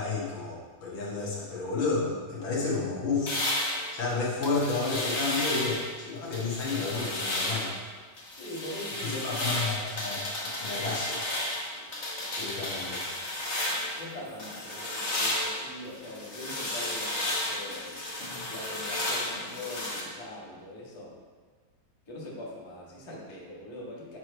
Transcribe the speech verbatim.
ahí como peleando esas, pero boludo, me parece como uff, ya re fuerte ahora ese cambio y digo, hace diez años la muerte es normal. Y se pasa a la calle. Que no se puede fumar, si salteo, boludo, ¿para qué